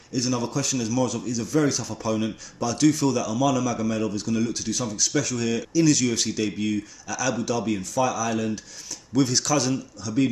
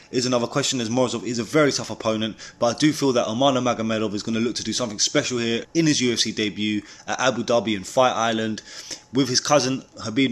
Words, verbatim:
is another question, as Morozov is a very tough opponent, but I do feel that Arman Nurmagomedov is going to look to do something special here in his U F C debut at Abu Dhabi and Fight Island with his cousin Khabib